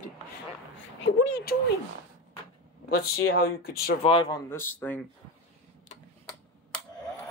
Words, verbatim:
Hey, what are you doing? Let's see how you could survive on this thing.